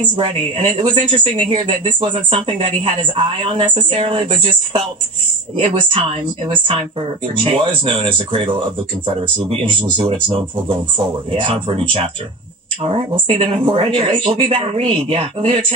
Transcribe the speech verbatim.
He's ready. And it was interesting to hear that this wasn't something that he had his eye on necessarily, yes. but just felt it was time. It was time for, for change. It was known as the cradle of the Confederacy. It'll be interesting to see what it's known for going forward. Yeah. It's time for a new chapter. All right. We'll see them in four years. We'll be back. Read, yeah. We'll do a